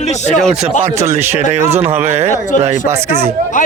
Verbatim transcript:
এটা হচ্ছে পাঁচচল্লিশশো, এটাই ওজন হবে প্রায় পাঁচ কেজি।